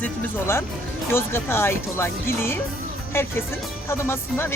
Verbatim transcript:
Lezzetimiz olan, Yozgat'a ait olan Gilik'i herkesin tanımasına ve